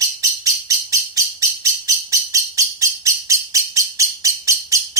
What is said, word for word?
(no speech)